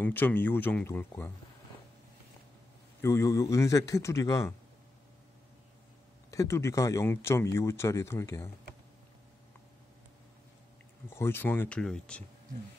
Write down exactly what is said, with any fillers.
영 점 이오 정도 올 거야. 요, 요, 요 은색 테두리가 테두리가 영 점 이오짜리 설계야. 거의 중앙에 뚫려 있지. 음.